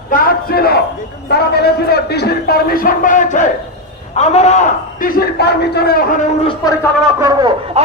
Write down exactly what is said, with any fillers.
কাজ ছিল, তারা বলেছিল ডিসির পারমিশন রয়েছে, আমরা ডিসির পারমিশনে ওখানে উরুস পরিচালনা করব।